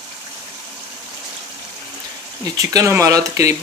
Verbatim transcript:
ये चिकन हमारा तकरीबन